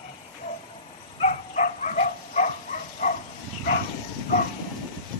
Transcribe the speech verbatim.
(no speech)